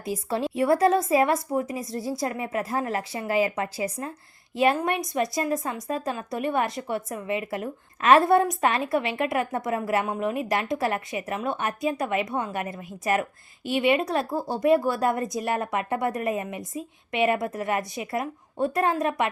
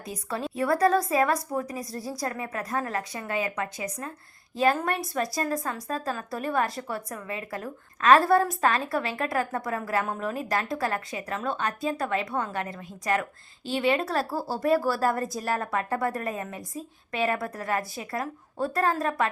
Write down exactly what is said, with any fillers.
తీసుకొని యువతలో సేవా స్ఫూర్తిని సృజించడమే ప్రధాన లక్ష్యంగా ఏర్పాటు చేసిన యంగ్ మైండ్ స్వచ్ఛంద సంస్థ తన తొలి వార్షికోత్సవ వేడుకలు ఆదివారం స్థానిక వెంకటరత్నపురం గ్రామంలోని దంటు కళాక్షేత్రంలో అత్యంత వైభవంగా నిర్వహించారు. ఈ వేడుకలకు ఉభయ గోదావరి జిల్లాల పట్టభద్రుల ఎమ్మెల్సీ పేరాబత్తుల రాజశేఖరం, ఉత్తరాంధ్ర